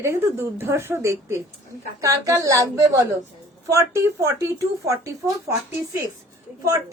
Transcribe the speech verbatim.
এটা কিন্তু দুর্ধর্ষ দেখতে, কার কার লাগবে বলো। Forty, forty two, forty four, forty six, forty